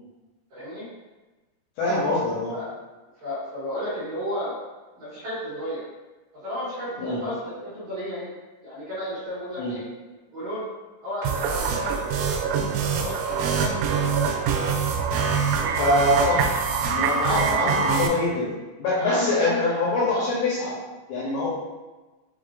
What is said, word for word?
فاهمني؟ فاهم قصدك ف... اه. ف... فبقول لك ان هو ما فيش حاجه بتتغير. فطالما ما فيش حاجه بتتغير مم. خلاص انت بتفضل هي هي. يعني كان اينشتاين بيقول لك ايه؟ مم. جنون. هو آه، ما معاك معاك في النقطة دي جدا، ب- بس آه، ما هو برضه عشان نسعى يعني، ما هو